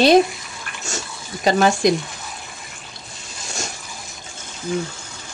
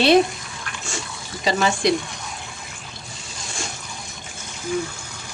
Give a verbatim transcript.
ikan masin. Hmm.